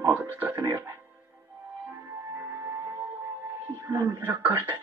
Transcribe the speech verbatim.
Modo de sostenerme. No me lo cortes.